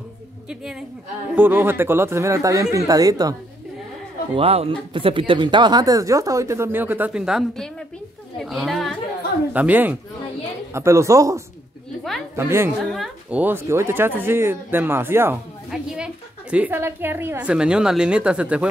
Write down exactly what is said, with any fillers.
¿Qué tiene? Puro ojo de tecolote, mira, está bien pintadito. Wow, ¿te, te pintabas antes? Yo estaba ahorita viendo que estás pintando. Sí, me pinto, me pintaba antes. ¿También? Ayer. ¿A pelos ojos? Igual. ¿También? Ajá. Oh, es que hoy te echaste así demasiado. Aquí ves, sí. Solo aquí arriba. Se me dio una linita, se te fue.